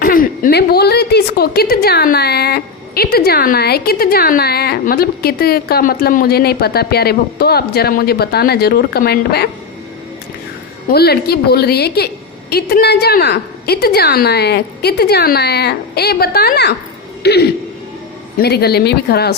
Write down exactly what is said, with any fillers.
मैं बोल रही थी इसको कित जाना है, इत जाना है, कित जाना है, मतलब कित का मतलब मुझे नहीं पता प्यारे भक्तों, आप जरा मुझे बताना जरूर कमेंट में। वो लड़की बोल रही है कि इतना जाना, इत जाना है, कित जाना है, ए बताना। मेरे गले में भी खराश